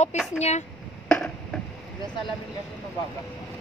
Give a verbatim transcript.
Office niya. Sa salamin kasi mababa.